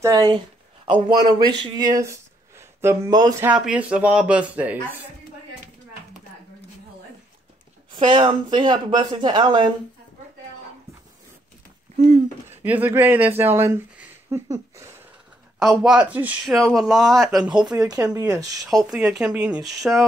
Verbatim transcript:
birthday. I want to wish you the most happiest of all birthdays. Happy birthday to Ellen. Sam, say happy birthday to Ellen. Happy birthday, Ellen. You're the greatest, Ellen. I watch this show a lot, and hopefully it can be a hopefully it can be in your show.